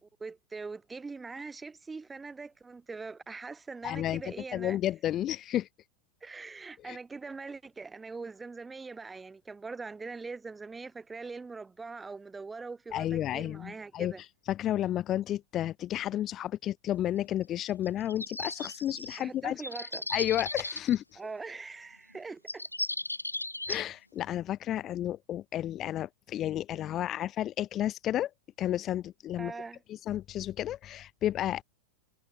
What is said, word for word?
وت... وتجيب لي معاها شيبسي، فانا ده كنت ببقى حاسه ان انا انا كده كده ايه، تمام انا جدا. انا كده ملكه انا. والزمزميه بقى يعني كان برضو عندنا اللي هي الزمزميه، فاكراها اللي هي المربعه او مدوره وفي غطا ايوه كبير ايوه معاها ايوه. كده. فاكره ولما كنت ت- تيجي حد من صحابك يطلب منك انك يشرب منها وانت بقى شخص مش بتحبي تحط له بقى. في الغطا. ايوه. اه. لا انا فاكره انه ال... انا يعني اللي هو عارفه الاي كلاس كده كانوا ساند لما بيبقى اه. فيه ساندوتشز وكده بيبقى